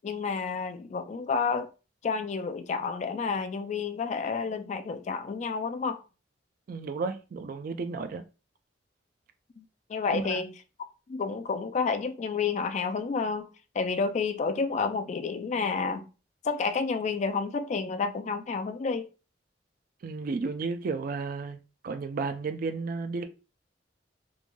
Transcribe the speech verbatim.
Nhưng mà vẫn có cho nhiều lựa chọn để mà nhân viên có thể linh hoạt lựa chọn với nhau á, đúng hông? Ừm, đúng rồi, đúng, đúng như Trinh nói đó. Như vậy Nhưng mà thì cũng cũng có thể giúp nhân viên họ hào hứng hơn, tại vì đôi khi tổ chức ở một địa điểm mà tất cả các nhân viên đều hông thích thì người ta cũng hông hào hứng đi. Ừm, ví dụ như, kiểu, à, có những bạn nhân viên, a, đi